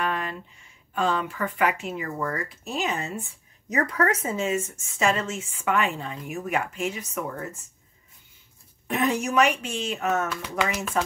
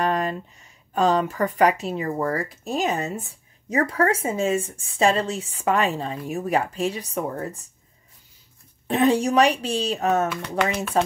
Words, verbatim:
on um, perfecting your work, and your person is steadily spying on you. We got Page of Swords. You might be um, learning something